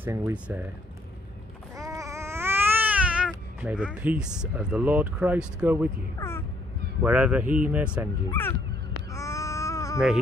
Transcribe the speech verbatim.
Thing we say. May the peace of the Lord Christ go with you, wherever he may send you. May he